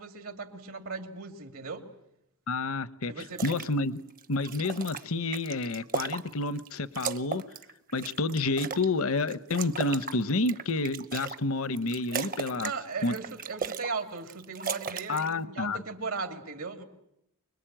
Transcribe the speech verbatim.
você já tá curtindo a praia de Búzios, entendeu? Ah, E certo. você fica. Nossa, mas, mas mesmo assim, hein, é quarenta quilômetros que você falou, mas de todo jeito é, tem um trânsitozinho, porque gasta uma hora e meia aí pelas Ah, é, eu, contas. chu- eu chutei alto, eu chutei uma hora e meia em Ah, em alta tá. temporada, entendeu?